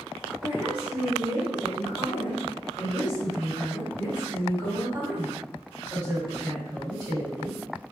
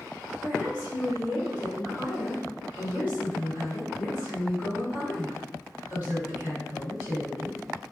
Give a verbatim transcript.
Perhaps you may be able to inquire and listen to me next time you go on. Observe the tadpole, Chili.